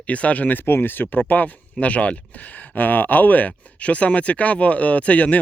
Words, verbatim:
і саджанець повністю пропав, на жаль. Але, що саме цікаво, це я не